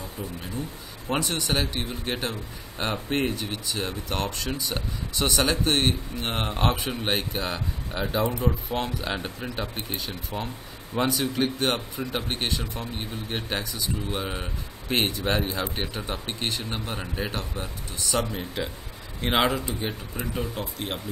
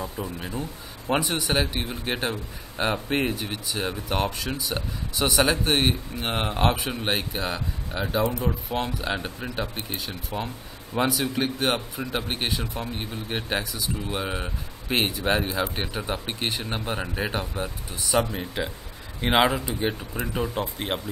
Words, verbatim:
drop down menu. Once you select, you will get a, a page which uh, with options. So select the uh, option like uh, uh, download forms and print application form. Once you click the print application form, you will get access to a page where you have to enter the application number and date of birth to submit in order to get print out of the application.